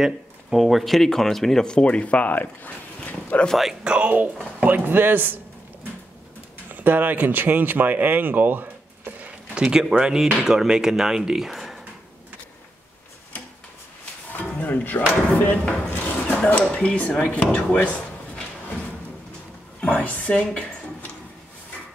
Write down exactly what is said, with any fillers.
Well, we're kitty corners, we need a forty-five. But if I go like this, then I can change my angle to get where I need to go to make a ninety. I'm gonna dry fit another piece and I can twist my sink